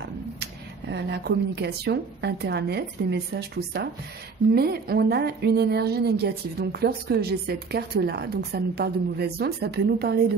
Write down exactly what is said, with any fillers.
la communication, internet, les messages, tout ça, mais on a une énergie négative. Donc lorsque j'ai cette carte là, donc ça nous parle de mauvaise onde, ça peut nous parler de